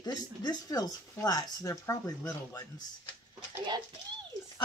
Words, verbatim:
This this feels flat, so they're probably little ones. I got these.